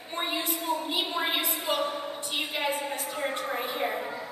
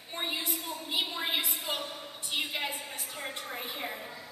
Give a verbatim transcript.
more useful, be more useful to you guys in this territory here.